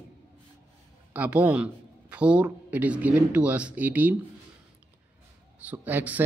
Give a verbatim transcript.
upon four, it is given to us eighteen. So x